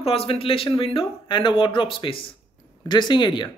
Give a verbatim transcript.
cross ventilation window and a wardrobe space. Dressing area.